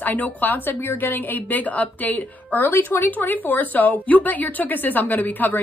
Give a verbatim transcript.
I know Cloud said we were getting a big update early twenty twenty-four, so you bet your tookuses I'm going to be covering